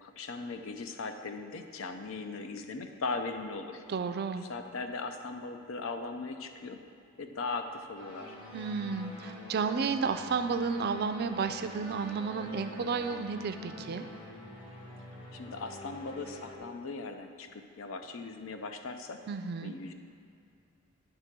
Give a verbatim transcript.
Akşam ve gece saatlerinde canlı yayınları izlemek daha verimli olur. Doğru. Bu saatlerde aslan balıkları avlanmaya çıkıyor ve daha aktif oluyorlar. Hımm. Canlı yayında aslan balığının avlanmaya başladığını anlamanın en kolay yolu nedir peki? Şimdi aslan balığı saklandığı yerden çıkıp yavaşça yüzmeye başlarsa Hı ve hı. yüz